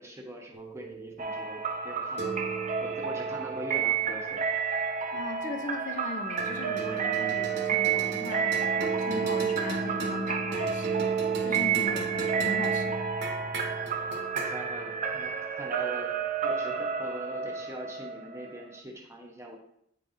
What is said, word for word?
去过什么桂林、沱之类的，没有看到过。我我只看到过月兰活河。啊，这个真的非常有名，就是很多人都会去参观，因为从头一开始就能打开吃，就是很好吃。然后那看来我我只我我我得需要去你们那边去尝一下我